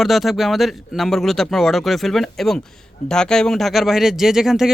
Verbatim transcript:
দেওয়া থাকবে আমাদের নাম্বারগুলোতে আপনারা অর্ডার করে ফেলবেন এবং ঢাকা এবং ঢাকার বাইরে যে যেখান থেকে